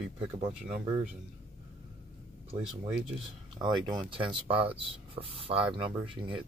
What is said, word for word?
You pick a bunch of numbers and play some wages. I like doing ten spots for five numbers. You can hit